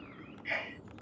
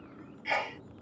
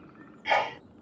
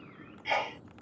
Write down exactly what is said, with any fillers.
(no speech)